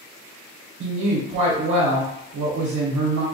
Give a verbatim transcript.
He knew quite well what was in her mind.